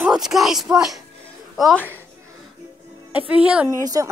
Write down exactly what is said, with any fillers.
Oh, guys, but oh, if you hear the music.